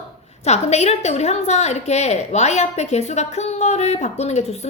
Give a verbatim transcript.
자, 근데 이럴 때 우리 항상 이렇게 y 앞에 개수가 큰 거를 바꾸는 게 좋습니다.